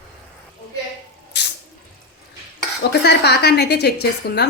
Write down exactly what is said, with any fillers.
ఒకసారి పాకాన్ని అయితే చెక్ చేసుకుందాం.